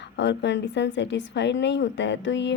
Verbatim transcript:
और condition satisfied नहीं होता है तो ये